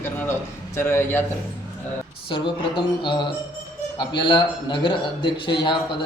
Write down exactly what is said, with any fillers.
करणार आहोत. तर यात सर्वप्रथम आपल्याला नगर अध्यक्ष ह्या पद